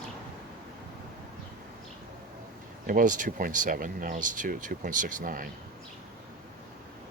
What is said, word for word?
It was two point seven, now it's two point six nine.